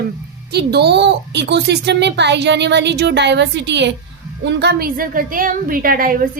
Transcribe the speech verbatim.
कि दो इकोसिस्टम में पाई जाने वाली जो डाइवर्सिटी है उनका मेजर करते हैं हम बीटा डाइवर्सिटी।